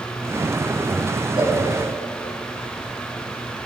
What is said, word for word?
(no speech)